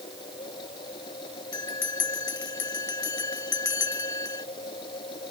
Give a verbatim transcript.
(no speech)